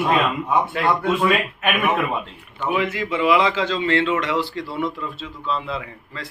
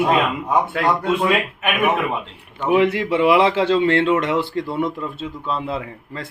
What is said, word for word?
हम आप उसमें एडमिट करवा देंगे। गोयल जी, बरवाड़ा का जो मेन रोड है उसके दोनों तरफ जो दुकानदार हैं, मैं